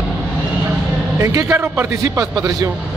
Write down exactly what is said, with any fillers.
¿En qué carro participas, Patricio?